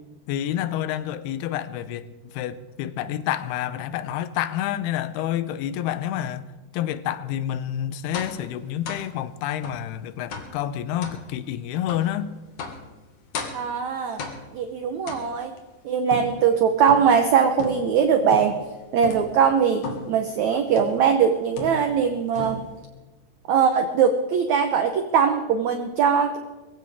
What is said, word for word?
Ý là tôi đang gợi ý cho bạn về việc về việc bạn đi tặng, mà vừa nãy bạn nói tặng á, nên là tôi gợi ý cho bạn, nếu mà trong việc tặng thì mình sẽ sử dụng những cái vòng tay mà được làm thủ công thì nó cực kỳ ý nghĩa hơn á. À, vậy thì đúng rồi. Thì làm từ thủ công mà sao mà không ý nghĩa được bạn? Làm thủ công thì mình sẽ kiểu mang được những uh, niềm uh, uh, được cái gì ta gọi là cái tâm của mình cho